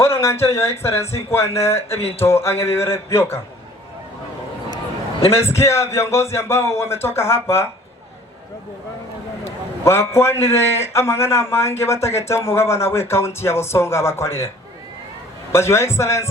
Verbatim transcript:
Bono nganchero Your Excellency kwa ne ebinto angebibere bioka. Nimesikia viongozi ambao wametoka hapa bakwanire amangana mange batagete omugabana we county ya Bosonga bakwarire. But Your Excellency